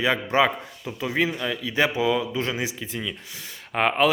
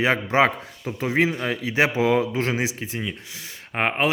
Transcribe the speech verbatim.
як брак. Тобто він йде по дуже низькій ціні. Але